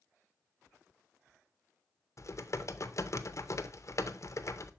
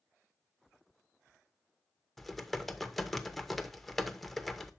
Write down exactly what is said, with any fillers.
(no speech)